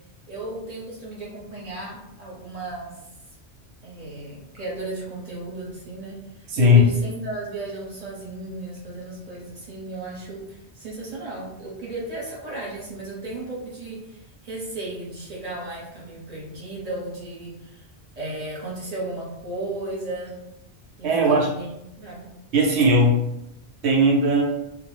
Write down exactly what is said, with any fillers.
Eu tenho o costume de acompanhar algumas é, criadoras de conteúdo, assim, né? Eu vejo Sim. sempre elas viajando sozinhas, fazendo as coisas assim, eu acho sensacional. Eu queria ter essa coragem, assim, mas eu tenho um pouco de receio de chegar lá e ficar meio perdida, ou de é, acontecer alguma coisa e eu É, eu ficar acho. ninguém. Sabe? E assim, eu tenho ainda